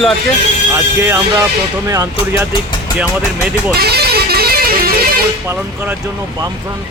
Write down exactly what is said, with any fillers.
আজকে আজকে আমরা প্রথমে আন্তর্জাতিক যে আমাদের মে দিবস, এই মে দিবস পালন করার জন্য বামফ্রন্ট